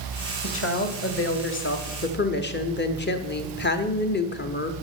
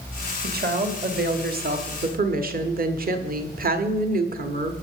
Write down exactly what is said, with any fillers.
The child availed herself of the permission, then gently patting the newcomer